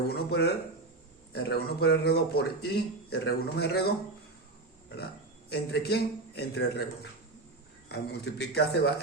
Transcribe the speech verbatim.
uno por R, R uno por R dos por I, R uno más R dos, ¿verdad? ¿Entre quién? Entre R uno. Al multiplicarse va